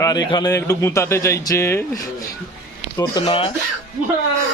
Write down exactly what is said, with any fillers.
আর এখানে একটু গুঁতাতে চাইছে তোতনা।